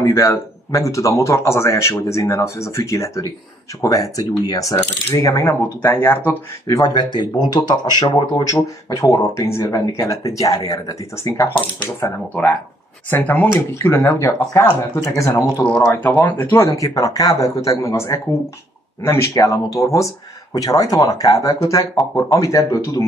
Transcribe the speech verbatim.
amivel megütöd a motor, az az első, hogy ez innen az, ez a fütyi letörik. És akkor vehetsz egy új ilyen szerepet. És régen még nem volt utángyártott, hogy vagy vettél egy bontottat, az sem volt olcsó, vagy horror pénzért venni kellett egy gyári eredetit, azt inkább hagyjuk, az a fele motorára. Szerintem mondjuk így külön, ugye a kábelköteg ezen a motoron rajta van, de tulajdonképpen a kábelköteg meg az E Q nem is kell a motorhoz. Hogyha rajta van a kábelköteg, akkor amit ebből tudunk